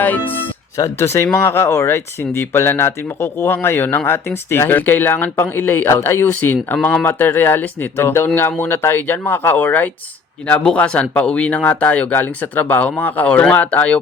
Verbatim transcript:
Sad to say mga ka-orights, hindi pala natin makukuha ngayon ang ating sticker dahil kailangan pang i-layout at ayusin ang mga materialis nito. Nag-down nga muna tayo dyan mga ka-orights. Kinabukasan, pauwi na nga tayo galing sa trabaho mga ka-orights. Ito nga at ayaw